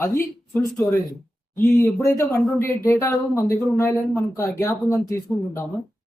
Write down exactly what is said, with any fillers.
అది full storage. ఈ ఎప్పుడైతే వన్ ట్వంటీ ఎయిట్ డేటాలు మన దగ్గర ఉన్నాయో లేని మనకు గ్యాప్ ఉందని తీసుకుంటుంటామో